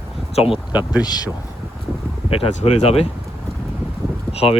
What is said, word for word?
চমৎকার দৃশ্য। এটা ঝরে যাবে হবে